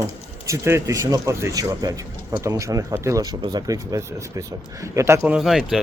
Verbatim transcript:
чотири тисячі, ну позичив опять, тому що не хватило, щоб закрити весь список. І отак воно, знаєте,